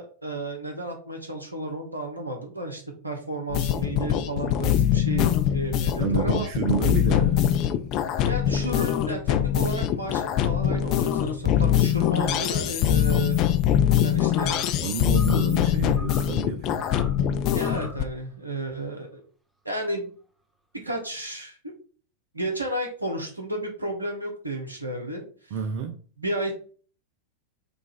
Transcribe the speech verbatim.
e, neden atmaya çalışıyorlar onu da anlamadım da işte performans neydi falan böyle bir şey yapıyorlar ama yani düşürüyorum yani teknik olarak maaşlar falan aynı sonunda düşürüyorum yani işte yani birkaç geçen ay konuştuğumda bir problem yok demişlerdi. Hı hı. Bir ay